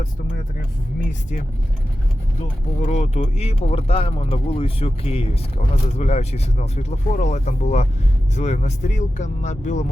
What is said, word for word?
сто метрів в місті до повороту і повертаємо на вулицю Київська. У нас дозволяючий сигнал світлофору, але там була зелена стрілка на білому